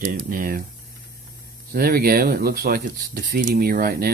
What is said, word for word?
Don't know. So there we go. It looks like it's defeating me right now.